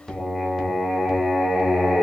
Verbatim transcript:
(no speech)